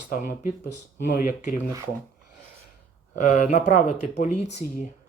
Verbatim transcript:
поставлено підпис мною як керівником, направити поліції